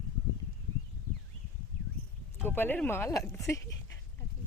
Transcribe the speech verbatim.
গোপালের মা লাগছে।